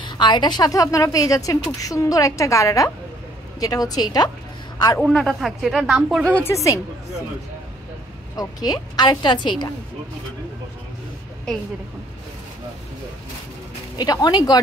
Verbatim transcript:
আর এটার সাথে আপনারা পেয়ে যাচ্ছেন খুব সুন্দর একটা গারারা, যেটা হচ্ছে এইটা, আর ওড়নাটা থাকছে, এটার দাম পড়বে হচ্ছে সেম। ওকে, আরেকটা আছে এইটা, এই যে দেখুন, এটা অনেক